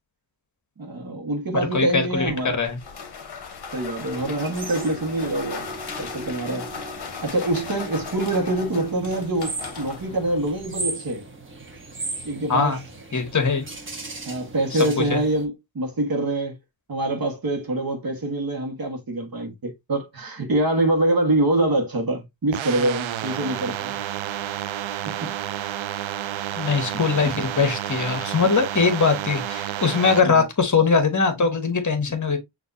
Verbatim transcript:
अ, उनके और पास भी कोई टाइम नहीं है, कैलकुलेट कर हमारा रहा है। सही बात है, हमारा हर कोई कैलकुलेशन नहीं लगा हुआ है, कैसे करना रहा है। अच्छा, उस टाइम स्कूल में रहते थे तो मतलब यार जो नौकरी करने वाले लोग हैं ये बड़े अच्छे हैं, इनके पास हाँ, ये तो है। अ, पैसे सब वैसे कुछ है। हैं, ये मस्ती कर रहे हैं, हमारे पास तो थोड़े बहुत पैसे मिल रहे हैं, हम क्या मस्ती कर पाएंगे। और यार नहीं मतलब कहता नहीं, वो ज्यादा अच्छा था, मिस करेगा वैसे नहीं कर पाए। नहीं, स्कूल लाइफ ही बेस्ट थी यार। मतलब एक बात थी, उसमें अगर रात को सोने जाते थे ना तो अगले दिन की टेंशन नहीं हुई।